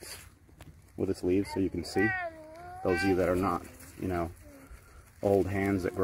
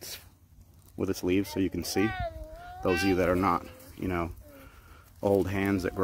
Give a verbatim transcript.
with its leaves so you can see. Those of you that are not, you know, old hands that grow